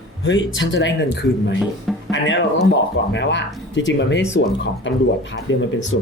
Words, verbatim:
เฮ้ยฉันจะได้เงินคืนไหมอันนี้เราต้องบอกก่อนนะว่าจริงๆมันไม่ใช่ส่วนของตำรวจพาร์ทเดียวมันเป็นส่วน